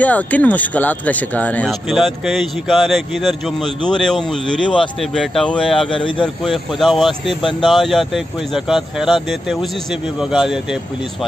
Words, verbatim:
क्या किन मुश्किलात का शिकार है? मुश्किलात का ही शिकार है कि इधर जो मजदूर है वो मजदूरी वास्ते बैठा हुआ है। अगर इधर कोई खुदा वास्ते बंदा आ जाते, कोई ज़कात खैरात देते, उसी से भी भगा देते पुलिस वाले।